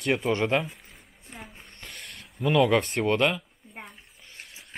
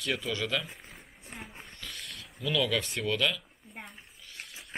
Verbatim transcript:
Те тоже, да? Да. Много всего, да?